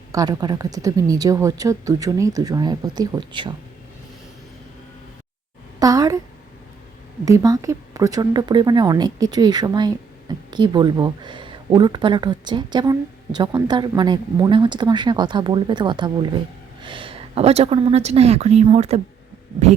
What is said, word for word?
কারো কারো ক্ষেত্রে তুমি নিজেও হচ্ছ, দুজনেই দুজনের প্রতি হচ্ছ। তার দিমাগে প্রচণ্ড পরিমাণে অনেক কিছু এই সময় কি বলবো উলটপালট হচ্ছে। যেমন যখন তার মানে মনে হচ্ছে তোমার সঙ্গে কথা বলবে তো কথা বলবে, আবার যখন মনে হচ্ছে না এখন এই মুহূর্তে